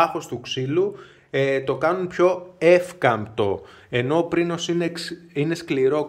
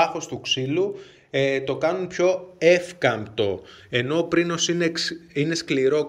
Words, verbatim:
πάχος του ξύλου ε, το κάνουν πιο εύκαμπτο. Ενώ πριν ως είναι, είναι σκληρό